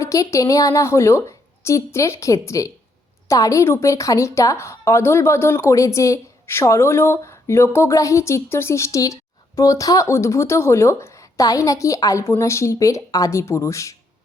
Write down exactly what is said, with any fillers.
কে টেনে আনা হলো চিত্রের ক্ষেত্রে। তারই রূপের খানিকটা অদল বদল করে যে সরল ও লোকগ্রাহী চিত্র সৃষ্টির প্রথা উদ্ভূত হলো, তাই নাকি আলপনা শিল্পের আদিপুরুষ।